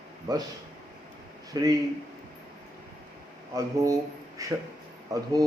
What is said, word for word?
बस श्री अधोक्ष अधो